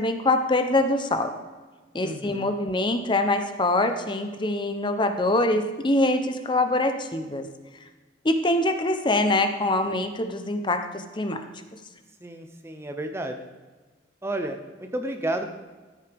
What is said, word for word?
Também com a perda do solo. Esse Uhum. movimento é mais forte entre inovadores e redes colaborativas e tende a crescer, né, com o aumento dos impactos climáticos. Sim, sim, é verdade. Olha, muito obrigado